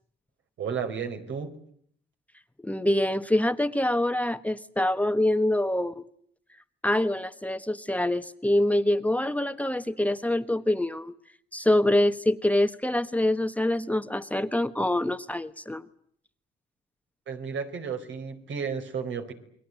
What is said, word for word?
Hola, bien, ¿y tú? Bien, fíjate que ahora estaba viendo algo en las redes sociales y me llegó algo a la cabeza y quería saber tu opinión sobre si crees que las redes sociales nos acercan o nos aíslan. Pues mira que yo sí pienso, mi opinión